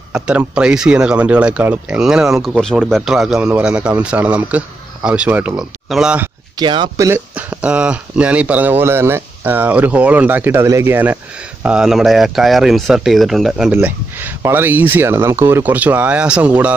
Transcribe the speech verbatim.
അത്തരം പ്രൈസ് ചെയ്യുന്ന കമൻറ്റുകളെക്കാളും എങ്ങനെ നമുക്ക് കുറച്ചും കൂടി ബെറ്റർ ആക്കാമെന്ന് പറയുന്ന കമൻസാണ് നമുക്ക് ആവശ്യമായിട്ടുള്ളത്. നമ്മൾ ആ ക്യാപ്പിൽ ഞാൻ ഈ പറഞ്ഞ പോലെ തന്നെ ഒരു ഹോൾ ഉണ്ടാക്കിയിട്ട് അതിലേക്ക് ഞാൻ നമ്മുടെ കയർ ഇൻസർട്ട് ചെയ്തിട്ടുണ്ട്. കണ്ടില്ലേ, വളരെ ഈസിയാണ്. നമുക്ക് ഒരു കുറച്ച് ആയാസം കൂടാതെ